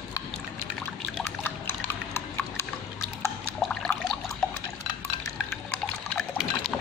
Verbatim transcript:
(no speech)